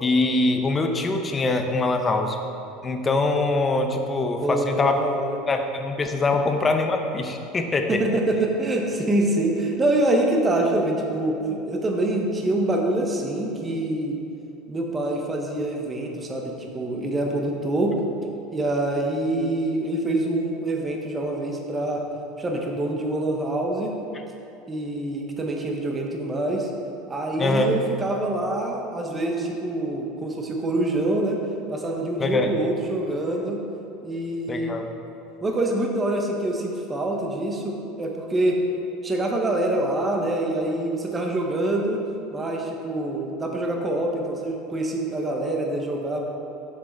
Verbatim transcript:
E o meu tio tinha uma lan house. Então, tipo, facilitava, né? Eu não precisava comprar nenhuma ficha. Sim, sim. Não, e aí que tá, justamente, tipo, eu também tinha um bagulho assim que meu pai fazia evento, sabe? Tipo, ele era produtor e aí ele fez um evento já uma vez pra, justamente, o dono de uma lan house e que também tinha videogame e tudo mais. Aí eu Aham. ficava lá, às vezes, tipo, como se fosse o corujão, né? Passava de um dia pro Legal. outro jogando. E Legal. uma coisa muito da hora assim, que eu sinto falta disso é porque chegava a galera lá, né? E aí você tava jogando, mas, tipo, dá pra jogar co-op, então você conhecia a galera, né? Jogava.